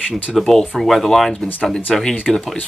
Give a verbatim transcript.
to the ball from where the linesman's standing, so he's going to put his